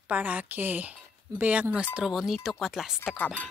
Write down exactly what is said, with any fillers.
para que vean nuestro bonito Coatlaxtecama.